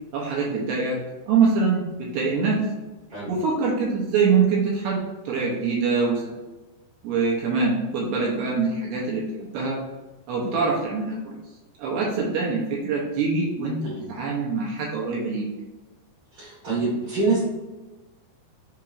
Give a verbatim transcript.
أو حاجات بتضايقك أو مثلًا بتضايق الناس، حلو. وفكّر كده إزاي ممكن تتحل بطريقة جديدة وسهلة، وكمان خُد بالك بقى من الحاجات اللي بتحبها أو بتعرف تعملها كويس. أوقات صدّقني الفكرة بتيجي وأنت بتتعامل مع حاجة قريبة ليك. طيب في ناس